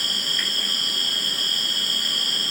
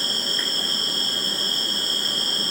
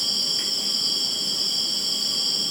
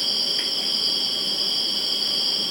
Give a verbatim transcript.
(no speech)